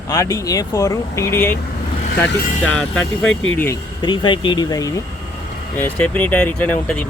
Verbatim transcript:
RD ఏ four TDI thirty thirty five TDI three five TDI ఇది stepney tyre ఇట్లనే ఉంటుంది.